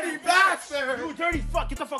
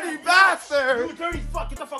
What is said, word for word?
dirty bastard! You dirty fuck, get the fuck